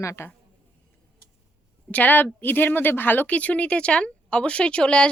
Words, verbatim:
নাটা যারা ঈদের মধ্যে ভালো কিছু নিতে চান অবশ্যই চলে আসবেন।